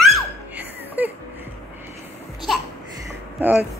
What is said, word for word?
Okay.